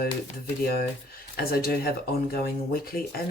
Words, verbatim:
the video, as I do have ongoing weekly and